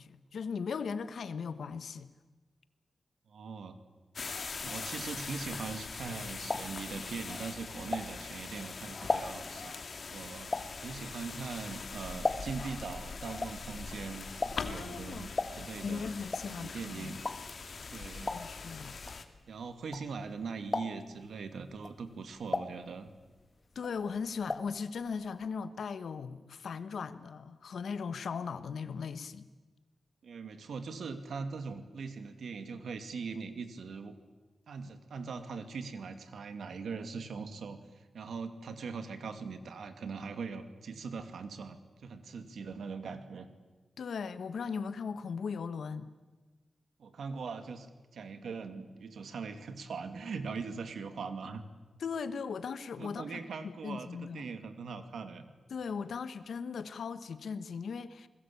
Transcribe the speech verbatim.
就是你没有连着看也没有关系。哦，我其实挺喜欢看悬疑的电影，但是国内的悬疑电影我看的比较少。我很喜欢看呃《禁闭岛》《盗梦空间》有之类的电影，对，然后彗星来的那一夜之类的都都不错，我觉得。对，我很喜欢，我其实真的很喜欢看那种带有反转的和那种烧脑的那种类型。对，没错，就是它这种类型的电影就可以吸引你一直按着按照它的剧情来猜哪一个人是凶手，然后他最后才告诉你答案，可能还会有几次的反转，就很刺激的那种感觉。对，我不知道你有没有看过《恐怖游轮》。我看过啊，就是讲一个女主上了一个船，然后一直在循环嘛。对对，我当时我我当时也看挺震过啊，这个电惊的。影很很好看的。对，我当时真的超级震惊，因为